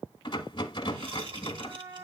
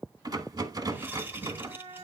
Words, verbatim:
(no speech)